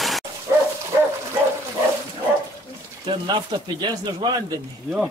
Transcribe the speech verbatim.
Ten naftą pigesnė už vandenį. Jo.